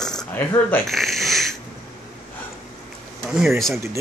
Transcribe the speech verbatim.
I heard like I'm hearing something different.